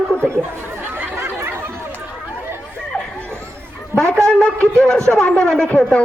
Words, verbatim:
बायकांना किती वर्ष भांडे भांडे खेळतो.